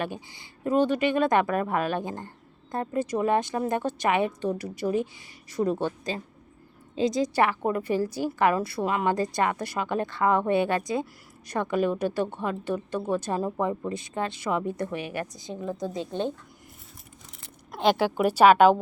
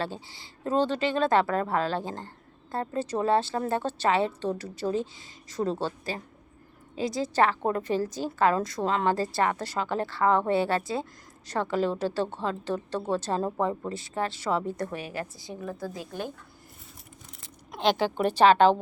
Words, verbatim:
লাগে, রোদ উঠে গেলে তারপরে আর ভালো লাগে না। তারপরে চলে আসলাম দেখো চায়ের তোড়জোড়ি শুরু করতে। এই যে চা করে ফেলছি, কারণ আমাদের চা তো সকালে খাওয়া হয়ে গেছে। সকালে উঠে তো ঘর দোর তো গোছানো, পয় পরিষ্কার সবই তো হয়ে গেছে, সেগুলো তো দেখলেই। এক এক করে চাটাও